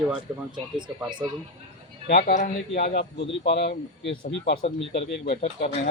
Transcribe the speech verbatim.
Ward क्रमांक चौंतीस का पार्षद हूँ। क्या कारण है कि आज आप गोदरीपारा के सभी पार्षद मिलकर के एक बैठक कर रहे हैं?